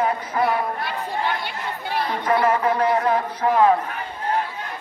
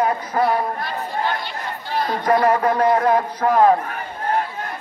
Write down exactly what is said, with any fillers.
Action, জনগণের action.